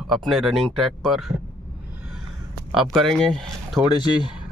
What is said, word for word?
अपने running track पर। अब करेंगे थोड़ी सी